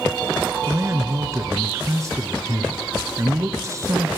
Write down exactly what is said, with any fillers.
Ian halted and casted at him and looked sad